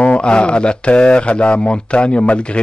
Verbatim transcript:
à, à la terre, à la montagne, malgré